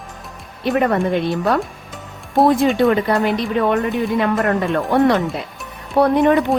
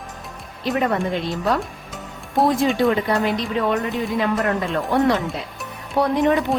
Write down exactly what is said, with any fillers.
ഇവിടെ വന്നു കഴിയുമ്പം പൂജ്യം ഇട്ട് കൊടുക്കാൻ വേണ്ടി ഇവിടെ ഓൾറെഡി ഒരു നമ്പർ ഉണ്ടല്ലോ, ഒന്നുണ്ട്. അപ്പോൾ ഒന്നിനോട്